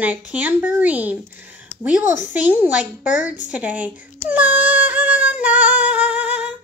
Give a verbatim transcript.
a tambourine. We will sing like birds today. La, la.